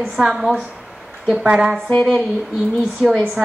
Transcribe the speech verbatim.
Pensamos que para hacer el inicio es